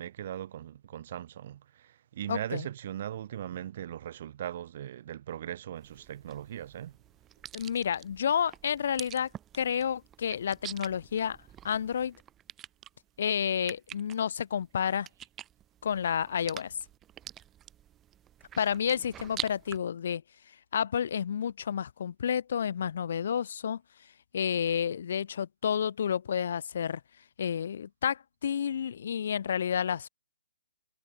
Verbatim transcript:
me he quedado con, con Samsung y me ha Ok. decepcionado últimamente los resultados de- del progreso en sus tecnologías, ¿eh? Mira, yo en realidad creo que la tecnología Android eh, no se compara con la iOS. Para mí el sistema operativo de Apple es mucho más completo, es más novedoso. eh, de hecho, todo tú lo puedes hacer eh, táctil y en realidad las